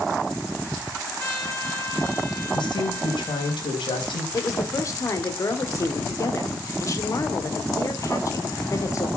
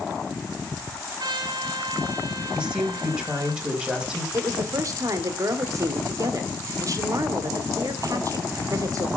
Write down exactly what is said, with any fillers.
He seemed to be trying to adjust. It was the first time the girl had seen them together, and she marveled at the clear passion that had so